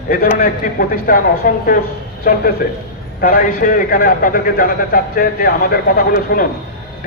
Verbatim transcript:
এই ধরনের একটি প্রতিষ্ঠান অসন্তোষ চলতেছে, তারা এসে এখানে আপনাদেরকে জানাতে চাচ্ছে যে আমাদের কথাগুলো শুনুন।